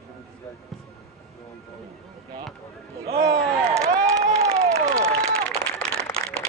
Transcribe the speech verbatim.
Ja. Oh!